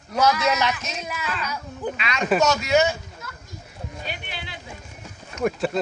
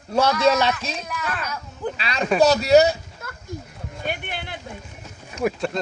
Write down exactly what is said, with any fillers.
ল দিয়ে লাকি আর প দিয়ে